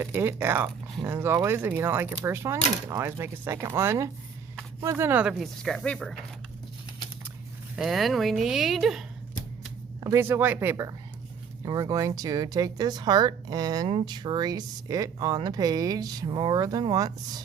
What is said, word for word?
it out. And as always, if you don't like your first one, you can always make a second one with another piece of scrap paper. Then we need a piece of white paper. And we're going to take this heart and trace it on the page more than once.